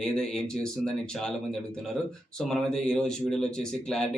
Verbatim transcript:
ఏదో ఏం చేస్తుందని చాలా మంది అడుగుతున్నారు. సో మనమైతే ఈ రోజు వీడియోలో వచ్చేసి క్లారిటీ